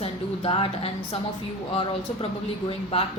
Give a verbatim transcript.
and do that. And some of you are also probably going back to